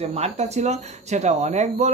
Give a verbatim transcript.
যে মাঠটা ছিল সেটা অনেক বড়।